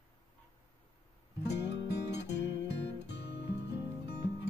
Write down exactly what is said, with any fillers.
(no speech)